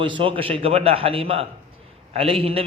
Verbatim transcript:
way soo gashay gabadha Xaliima ah calayhi